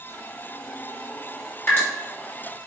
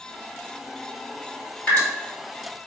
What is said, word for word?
(no speech)